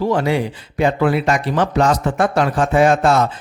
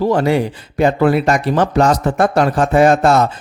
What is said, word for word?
અને પેટ્રોલની ટાંકીમાં બ્લાસ્ટ થતાં તણખા થયા હતા।